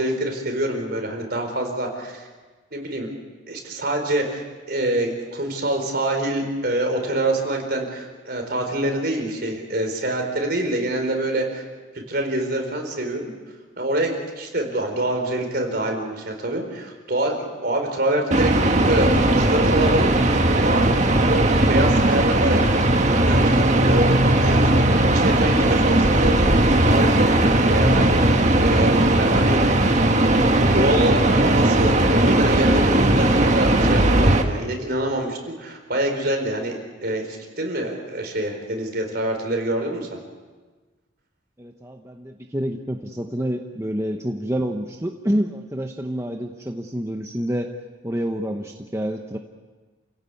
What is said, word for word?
özellikleri seviyorum böyle hani daha fazla ne bileyim işte sadece e, kumsal, sahil, e, otel arasında giden e, tatilleri değil şey e, seyahatleri değil de genelde böyle kültürel gezileri falan seviyorum. Ya oraya gittik işte doğal, doğal güzellikler de dahil olmuş yani tabii. Doğal o abi travertenlere gittik böyle dışarı falan o beyaz kayalar var ya. İçeriden gidiyorsunuz. Harika bir yer. Ee, hani yol nasıl bunlara geldiğimizden şey yapamadım yani inanamamıştım. Baya güzeldi yani e, hiç gittin mi e, şeye Denizli'ye travertenleri gördün mü sen? Evet abi ben de bir kere gitme fırsatına böyle çok güzel olmuştu. Arkadaşlarımla Aydın Kuşadası'nın dönüşünde oraya uğramıştık yani.